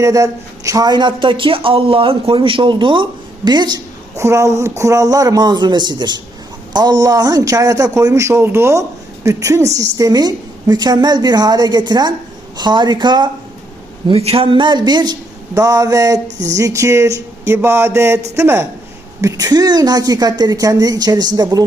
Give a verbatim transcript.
eder. Kainattaki Allah'ın koymuş olduğu bir kural, kurallar manzumesidir. Allah'ın kainata koymuş olduğu bütün sistemi mükemmel bir hale getiren harika, mükemmel bir davet, zikir, ibadet, değil mi? Bütün hakikatleri kendi içerisinde bulunduğu